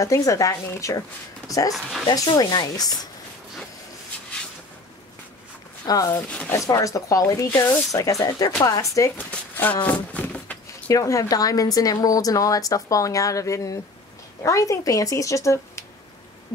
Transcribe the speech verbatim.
things of that nature. So that's, that's really nice. Uh, as far as the quality goes, like I said, they're plastic. Um, you don't have diamonds and emeralds and all that stuff falling out of it and or anything fancy. It's just a